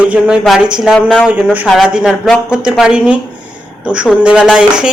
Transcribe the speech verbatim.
ওই জন্যই বাড়ি ছিলাম না, ওই জন্য সারাদিন আর ব্লগ করতে পারিনি। তো সন্ধেবেলা এসে